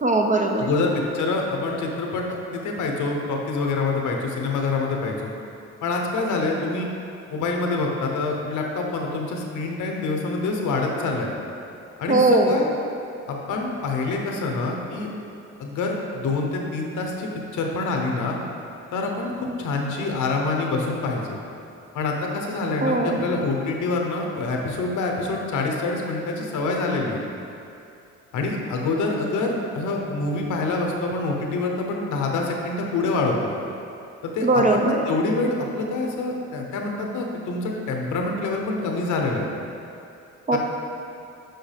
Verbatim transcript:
हो, बरोबर. अगोदर पिक्चर आपण चित्रपट तिथे पाहायचो, टॉकीज वगैरेमध्ये पाहायचो, सिनेमाघरामध्ये पाहायचो. पण आज काय झालंय, तुम्ही मोबाईलमध्ये बघता, तर लॅपटॉपमध्ये तुमचा स्क्रीन टाईम दिवसानुदिवस वाढत चाललाय. आणि सगळं हो. आपण पाहिले कसं ना, की अगर दोन ते तीन तासची पिक्चर पण आली ना, तर आपण खूप छानशी आरामाने बसून पाहायचो. पण आता कसं झालंय ना, की हो. आपल्याला ओ-टी-टीवरनं एपिसोड बाय एपिसोड चाळीस चाळीस मिनिटाची सवय झालेली आहे. आणि अगोदर अगर असं मूव्ही पाहायला बसलो आपण ओ-टी-टीवर, तर आपण दहा दहा सेकंड पुढे वाढवतो. तर ते आपण ना, बरोबर. तेवढी वेळ आपलं काय असं काय म्हणतात ना, की तुमचं टेम्परामेंट लेव्हल पण कमी झालेलं आहे. हो.